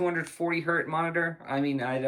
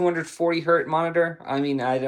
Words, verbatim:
two hundred forty hertz monitor. I mean, I don't